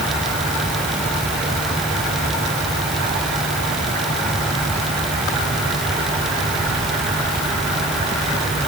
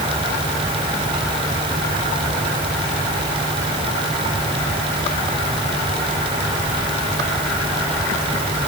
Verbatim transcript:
(no speech)